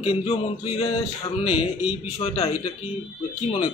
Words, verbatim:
কেন্দ্রীয় মন্ত্রীদের সামনে এই বিষয়টা এটা কি কি মনে